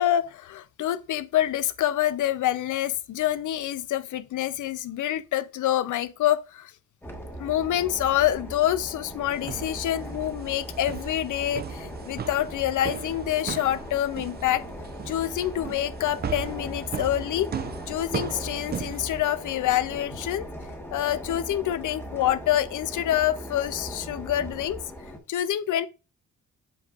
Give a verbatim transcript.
Truth people discover their wellness journey is the fitness is built through micro movements or those small decisions who make every day without realizing their short-term impact. Choosing to wake up ten minutes early, choosing strains instead of evaluations, uh, choosing to drink water instead of uh, sugar drinks, choosing twenty